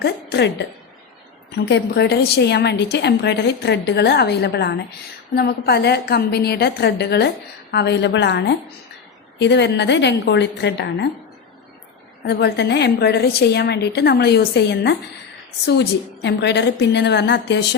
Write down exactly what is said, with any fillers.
Thread നമുക്ക് embroidery ചെയ്യാൻ വേണ്ടിയിട്ട് എംബ്രോയ്ഡറി ത്രെഡുകൾ അവൈലബിൾ ആണ്. നമുക്ക് പല കമ്പനിയുടെ ത്രെഡുകൾ അവൈലബിൾ ആണ്. ഇത് വരുന്നത് രംഗോളി ത്രെഡാണ്. അതുപോലെ തന്നെ എംബ്രോയ്ഡറി ചെയ്യാൻ വേണ്ടിയിട്ട് നമ്മൾ യൂസ് ചെയ്യുന്ന സൂചി, എംബ്രോയ്ഡറി പിൻ എന്ന് പറഞ്ഞാൽ അത്യാവശ്യം